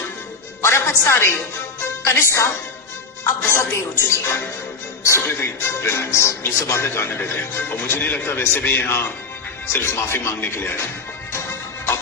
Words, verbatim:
और अब पछता रही हो। कनिष्का, अब बहुत देर हो चुकी है। सुकृति, रिलैक्स, ये सब बातें जाने देते हैं और मुझे नहीं लगता वैसे भी यहाँ सिर्फ माफी मांगने के लिए आए हैं।